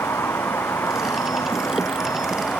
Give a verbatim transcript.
(no speech)